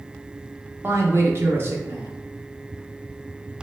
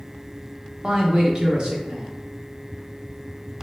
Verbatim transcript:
Fine way to cure a sick man.